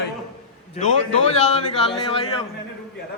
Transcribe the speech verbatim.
दो दो ज्यादा निकालने हैं भाई अब। मैंने रुक गया था